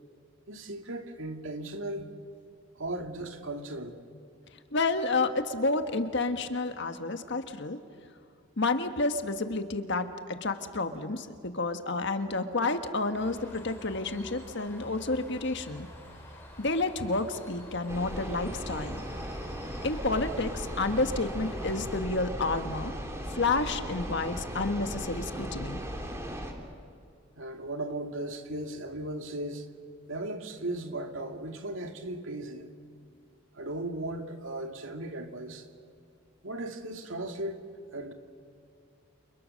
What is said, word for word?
Is secret intentional or just cultural? Well, uh, it's both intentional as well as cultural. Money plus visibility that attracts problems because uh, and uh, quiet earners they protect relationships and also reputation. They let work speak and not their lifestyle. In politics, understatement is the real armor. Flash invites unnecessary scrutiny. And what about the skills? Everyone says develop skills, but uh, which one actually pays here? I don't want uh, generic advice. What skills translate at